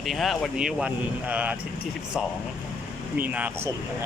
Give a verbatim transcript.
สวัสดีฮะวันนี้วันอาทิตย์ที่สิบสองมีนาคมนะฮะ